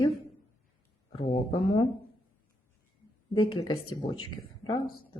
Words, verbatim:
робимо декілька стібочків. Раз,